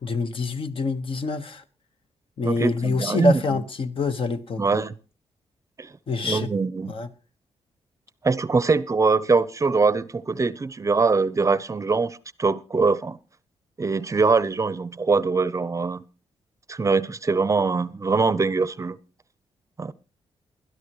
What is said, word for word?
deux mille dix-huit-deux mille dix-neuf. OK, Mais ça lui me dit aussi, il rien a du fait un tout. petit buzz à l'époque, Ouais. ouais. Mais je Non, sais mais ouais. Ah, je te conseille pour, heu, faire autre chose, de regarder de ton côté et tout, tu verras, heu, des réactions de gens sur TikTok ou quoi, enfin et tu verras, les gens, ils ont trop adoré, genre, heu, streamer et tout. C'était vraiment, heu, vraiment un banger ce jeu. Ouais.